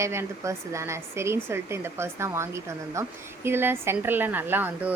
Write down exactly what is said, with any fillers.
தேவையானது பர்ஸ் தானே சரின்னு சொல்லிட்டு இந்த பர்ஸ் தான் வாங்கிட்டு வந்திருந்தோம். இதில் சென்ட்ரலில் நல்லா வந்து